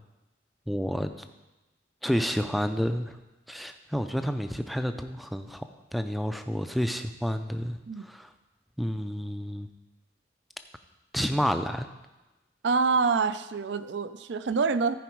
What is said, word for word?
我最喜欢的，但我觉得他每集拍的都很好。但你要说我最喜欢的，嗯，骑马兰，啊，是我我是很多人都